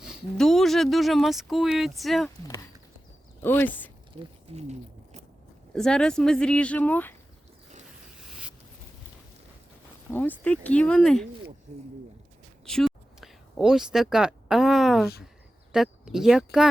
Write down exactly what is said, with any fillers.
дуже-дуже маскуються. Ось. Зараз ми зріжемо. Ось такі вони. Чу... Ось така. А, так, яка